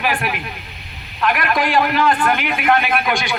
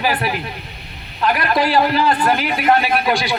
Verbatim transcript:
वैसे भी अगर कोई अपना ज़मीर दिखाने की कोशिश